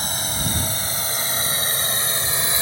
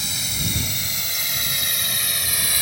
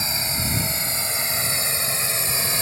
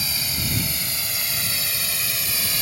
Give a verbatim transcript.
(no speech)